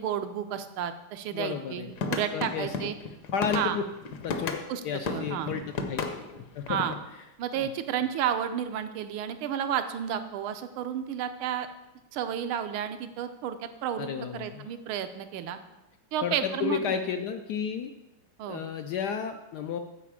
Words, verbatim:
Code book असतात तसे बरोबर द्यायचे, आहे. पुढ्यात तर ते असे टाकायचे फळांची हां, पुस्तकं छोट ते अशी पुस्तकं. ती हां. फोल्ड करायची. हां. मग ते चित्रांची आवड निर्माण केली आणि ते मला वाचून दाखव, असं करून तिला त्या सवयी लावल्या आणि तिथं थोडक्यात अरे प्रवृत्त वाह! करायचा वाह! मी प्रयत्न केला किंवा थोडक्यात तुम्ही पेपरमधून काय केलं, की हो. अ, ज्या मो